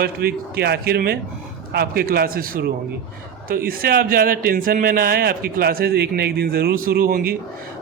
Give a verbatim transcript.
First week के आखिर में आपके क्लासेस शुरू होंगी। तो इससे आप ज़्यादा टेंशन में ना आए, आपकी क्लासेस एक न एक दिन ज़रूर शुरू होंगी।